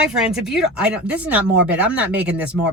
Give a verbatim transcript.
Hi friends, if you, I don't, this is not morbid. I'm not making this morbid.